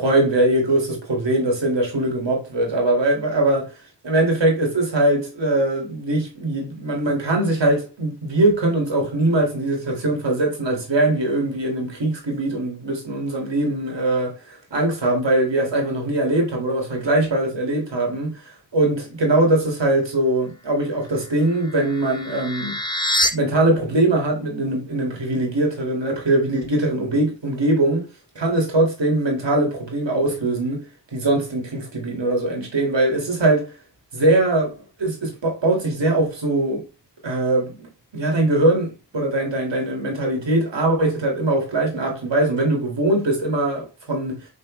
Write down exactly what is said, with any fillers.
Freund wäre ihr größtes Problem, dass sie in der Schule gemobbt wird. Aber, aber im Endeffekt, es ist halt äh, nicht, man, man kann sich halt, wir können uns auch niemals in die Situation versetzen, als wären wir irgendwie in einem Kriegsgebiet und müssten in unserem Leben äh, Angst haben, weil wir es einfach noch nie erlebt haben oder was Vergleichbares erlebt haben. Und genau das ist halt so, glaube ich, auch das Ding, wenn man ähm, mentale Probleme hat mit einem, in, einem privilegierteren, in einer privilegierteren Umgebung, kann es trotzdem mentale Probleme auslösen, die sonst in Kriegsgebieten oder so entstehen, weil es ist halt sehr, es, es baut sich sehr auf so, äh, ja, dein Gehirn oder dein, dein, deine Mentalität arbeitet halt immer auf gleiche Art und Weise. Und wenn du gewohnt bist, immer von